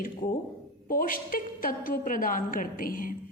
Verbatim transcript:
को पौष्टिक तत्व प्रदान करते हैं।